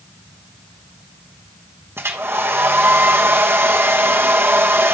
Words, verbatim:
(no speech)